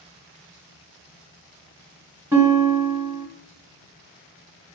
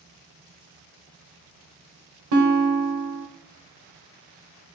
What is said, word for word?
(no speech)